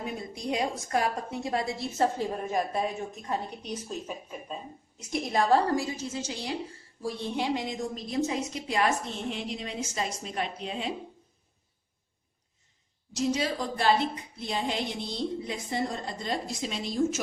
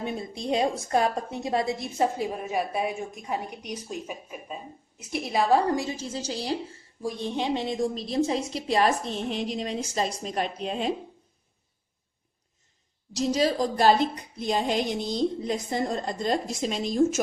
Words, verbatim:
में मिलती है उसका पकने के बाद अजीब सा फ्लेवर हो जाता है जो कि खाने के टेस्ट को इफेक्ट करता है। इसके अलावा हमें जो चीज़ें चाहिए वो ये हैं, मैंने दो मीडियम साइज के प्याज लिए हैं जिन्हें मैंने स्लाइस में काट लिया है। जिंजर और गार्लिक लिया है, यानी लहसुन और अदरक, जिसे मैंने यूं